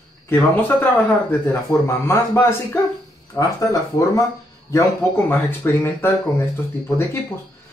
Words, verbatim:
que vamos a trabajar desde la forma más básica hasta la forma ya un poco más experimental con estos tipos de equipos.